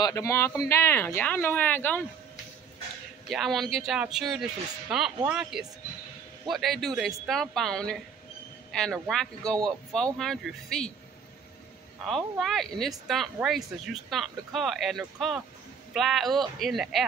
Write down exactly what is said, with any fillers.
But to mark them down. Y'all know how it go. Y'all want to get y'all children some stump rockets. What they do, they stomp on it, and the rocket go up four hundred feet. All right, and this stump racers, you stomp the car, and the car fly up in the air.